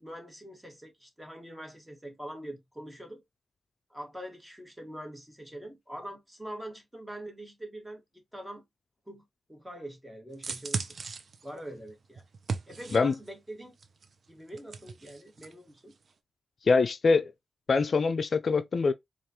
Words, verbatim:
mühendislik mi seçsek, işte hangi üniversiteyi seçsek falan diye konuşuyorduk. Hatta dedik şu işte mühendisliği seçelim. Adam sınavdan çıktım ben dedi işte birden gitti adam hukuk, hukuka geçti yani. Benim şaşırmıştım. Var öyle demek ya. E peki ben... nasıl beklediğin gibi mi? Nasıl yani? Memnun musun? Ya işte ben son on beş dakika baktım böyle